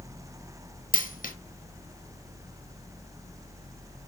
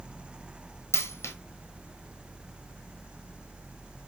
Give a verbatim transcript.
(no speech)